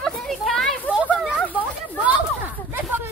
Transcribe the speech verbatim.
Você cai, volta, volta, volta.